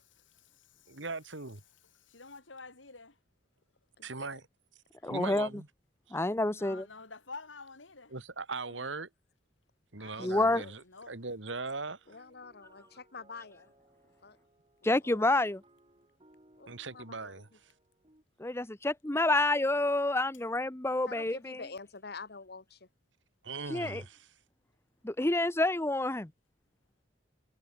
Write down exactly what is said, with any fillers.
Got to. She don't want your ass either. She might. You Oh might hell, want. no. I ain't never said No, it. no, the fuck I won't either. I work. You know, You got a work? good, nope. a good job. No, no, no. Like, check my bio. Fuck. Check your bio. Let me check your bio. They just said, check my bio. I'm the Rainbow Baby. Give me the answer that I don't want you. Mm. Yeah, he didn't say you want him.